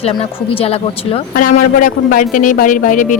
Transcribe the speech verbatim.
না, খুবই জ্বালা করছিল। আর আমার পর এখন বাড়িতে নেই, বাড়ির বাইরে বেরিয়ে